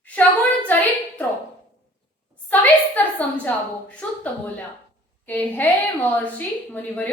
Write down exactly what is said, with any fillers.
સગુણ ચરિત્રો સવિસ્તર સમજાવો. શુદ્ધ બોલ્યા કે હે મહર્ષિ મુનિવર્યો,